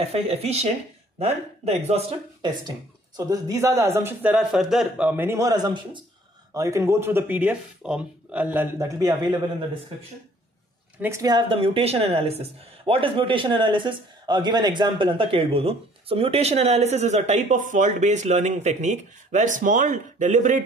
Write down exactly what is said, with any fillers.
efficient than the exhaustive testing. So this, these are the assumptions. There are further uh, many more assumptions. Uh, you can go through the P D F. Um, I'll, I'll, that will be available in the description. Next we have the mutation analysis. What is mutation analysis? Uh, give an example anta kelbodu. So mutation analysis is a type of fault based learning technique where small deliberate